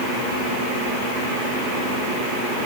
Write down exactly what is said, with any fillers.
(no speech)